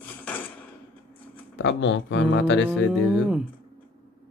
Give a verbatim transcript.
Tá bom, que vai matar esse V D, viu?